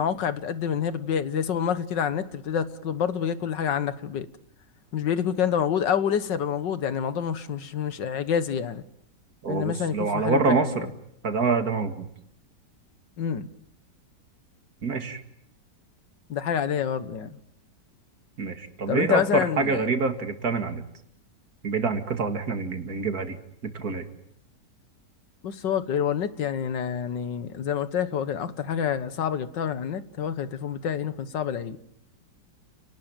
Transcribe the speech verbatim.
مواقع بتقدم ان هي بتبيع زي سوبر ماركت كده على النت، بتقدر تطلب برضه بيجي كل حاجه عندك في البيت. مش بعيد يكون الكلام ده موجود او لسه هيبقى موجود، يعني الموضوع مش مش مش اعجازي يعني، هو ان مثلا بص، يكون لو في على محل بره بيبيع كده. مصر فده ده موجود. امم. ماشي. ده حاجه عاديه برضه يعني. ماشي، طب طب انت ايه اكتر حاجه مثلا. غريبه انت جبتها من على النت، بعيد عن القطع اللي احنا بنجيب- بنجيبها دي الكترونيه؟ بص هو هو النت يعني انا يعني زي ما قلت لك، هو كان اكتر حاجه صعبه جبتها من على النت هو كان التليفون بتاعي، لانه كان صعب الاقيه.